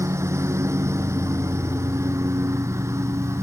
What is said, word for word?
(no speech)